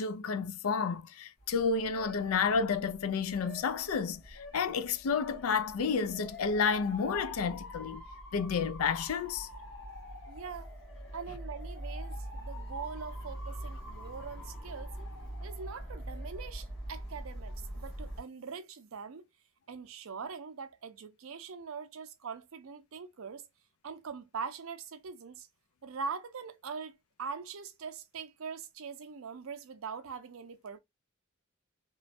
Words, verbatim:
to conform to you know the narrow the definition of success and explore the pathways that align more authentically with their passions. Yeah, and in many ways, the goal of focusing more on skills is not to diminish academics but to enrich them, ensuring that education nurtures confident thinkers and compassionate citizens rather than uh, anxious test takers chasing numbers without having any purpose.